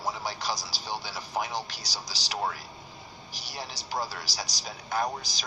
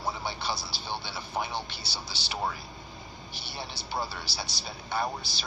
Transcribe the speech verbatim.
One of my cousins filled in a final piece of the story. He and his brothers had spent hours searching